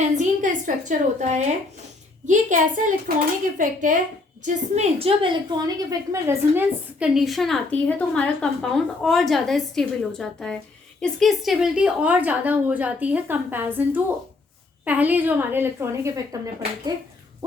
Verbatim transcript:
benzene का structure होता है, ये एक ऐसा इलेक्ट्रॉनिक इफेक्ट है जिसमें जब इलेक्ट्रॉनिक इफेक्ट में रेजोनेंस कंडीशन आती है तो हमारा कंपाउंड और ज़्यादा स्टेबल हो जाता है, इसकी स्टेबिलिटी और ज़्यादा हो जाती है कंपैरिजन टू पहले जो हमारे इलेक्ट्रॉनिक इफेक्ट हमने पढ़े थे